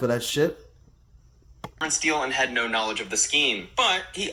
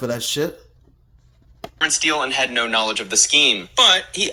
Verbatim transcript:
for that shit. Steel and had no knowledge of the scheme, but he